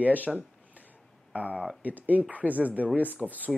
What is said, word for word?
Uh, it increases the risk of suicide.